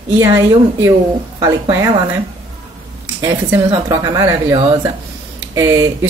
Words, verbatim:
E aí eu, eu falei com ela, né? É, fizemos uma troca maravilhosa. É, eu